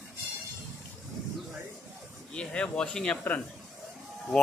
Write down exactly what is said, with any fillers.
ये है washing apron.